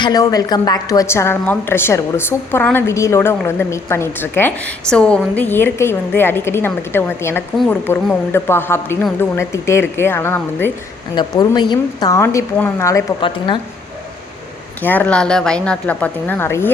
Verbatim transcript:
Hello welcome back to our channel mom treasure. ஒரு சூப்பரான வீடியோவோடு உங்களை வந்து மீட் பண்ணிகிட்ருக்கேன். ஸோ வந்து இயற்கை வந்து அடிக்கடி நம்மக்கிட்ட உணர்த்தி எனக்கும் ஒரு பொறுமை உண்டுப்பா அப்படின்னு வந்து உணர்த்திகிட்டே இருக்குது. ஆனால் நம்ம வந்து அந்த பொறுமையும் தாண்டி போனதுனால இப்போ பார்த்திங்கன்னா கேரளாவில் வயநாட்டில் பார்த்திங்கன்னா நிறைய